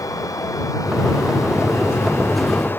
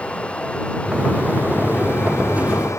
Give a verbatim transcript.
(no speech)